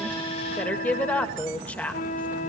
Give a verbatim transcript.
Better give it up, old chap.